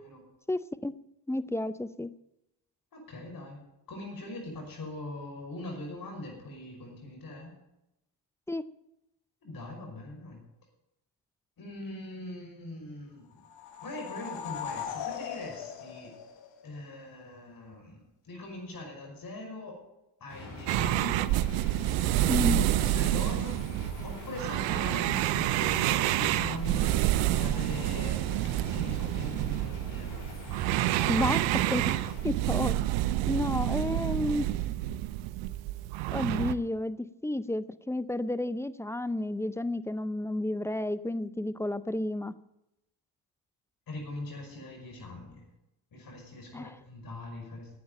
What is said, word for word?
Sì, sì, mi piace, sì. Ok, dai. Comincio io, ti faccio una o due domande e poi continui te. Sì, Dai, va bene, dai. Mm, magari proviamo con questa. Preferiresti ehm, ricominciare da zero ai dieci anni come essere donna oppure semplicemente ricominciare a dieci anni e avere tutti i riscontri che vuoi avere? basta così poi. No, ehm, oddio, è difficile perché mi perderei dieci anni, dieci anni che non, non vivrei, quindi ti dico la prima. E ricominceresti dai dieci anni. Rifaresti le scuole Eh, elementari, faresti...